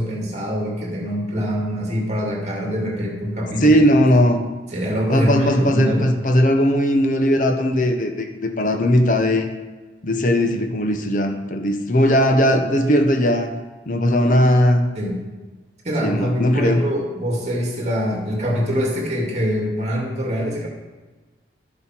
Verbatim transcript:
pensado y que tenga un plan así para sacar de repente un Sí, capítulo, no, no. sería loco, Va, sería va, muy va- va a ser, va, documental. va a ser algo muy, muy Oliver Atom de, de, de, de pararlo en mitad de, de serie y decirle como listo, ya perdiste. Como ya, ya despierta, ya no ha pasado nada. Sí. Es que Sí, nada, no, no por creo. ejemplo, vos te viste la, el capítulo este que, que muera en el mundo real, ese capítulo.